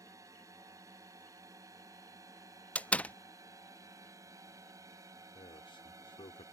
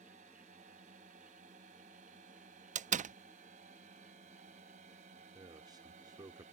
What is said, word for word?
Yes, so